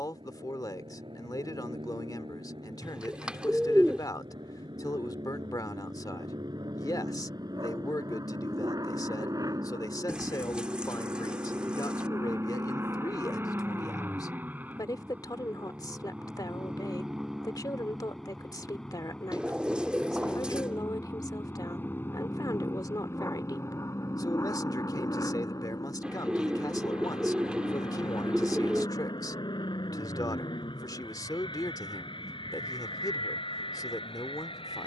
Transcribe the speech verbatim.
all of the four legs and laid it on the glowing embers and turned it and twisted it about till it was burnt brown outside. Yes, they were good to do that, they said, so they set sail with the flying breeze and got to Arabia in three and twenty hours. But if the Tottenhots slept there all day, the children thought they could sleep there at night. So Fuzzy lowered himself down and found it was not very deep. So a messenger came to say the bear must come to the castle at once, for the king wanted to see its tricks. To his daughter, for she was so dear to him that he had hid her so that no one could find her.